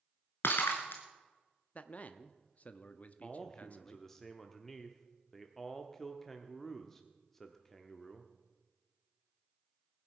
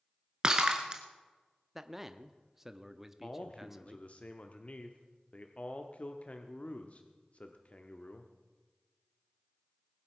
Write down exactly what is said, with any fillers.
"That men," said Lord Wisbeach "All humans are impassively. the same underneath. They all kill kangaroos," said the Kangaroo.